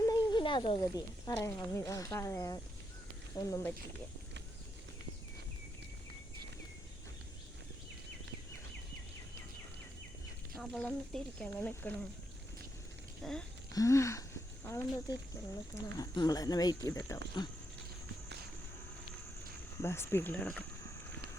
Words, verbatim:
ഇതിനകത്തോ ഗതി പറയാൻ പറയാൻ ഒന്നും പറ്റില്ല. അവളൊന്ന് തിരിക്കാൻ നിൽക്കണോ? അവളൊന്ന് തിരിക്കാൻ നിൽക്കണോ? നമ്മൾ തന്നെ വെയിറ്റ് ചെയ്തിട്ടോ ബസ് സ്പീഡിൽ കിടക്കും.